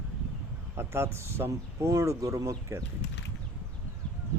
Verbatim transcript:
अर्थात संपूर्ण गुरुमुख कहते हैं।